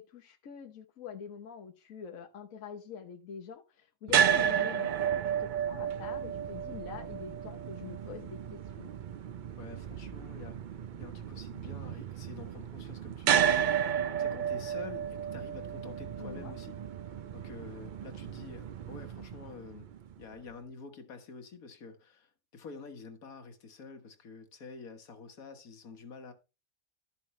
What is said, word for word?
touches que du coup à des moments où tu, heu, interagis avec des gens? Ou il y a des moments où tu te prends à part et tu te dis: «Là, il est temps que je me pose des questions»? Ouais, franchement, il y a, il y a un truc aussi de bien à ré- essayer d'en prendre conscience, comme tu dis. C'est quand t'es seul et que t'arrives à te contenter de toi-même Dis-moi? aussi. Donc euh, là, tu te dis, euh, ouais, franchement, euh, il y a, il y a un niveau qui est passé aussi parce que des fois, il y en a, ils aiment pas rester seuls parce que, tu sais, il y a ça ressasse, ils ont du mal à